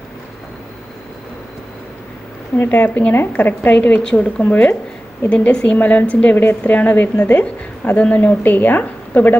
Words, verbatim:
ഇങ്ങനെ ടാപ്പ് ഇങ്ങനെ കറക്റ്റായിട്ട് വെച്ച് കൊടുക്കുമ്പോൾ ഇതിൻ്റെ സീം അലവൻസിൻ്റെ ഇവിടെ എത്രയാണോ വരുന്നത് അതൊന്ന് നോട്ട് ചെയ്യുക. ഇപ്പോൾ ഇവിടെ